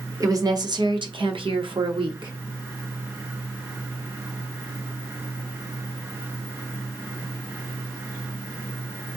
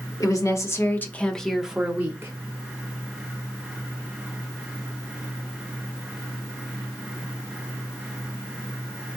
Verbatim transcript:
It was necessary to camp here for a week.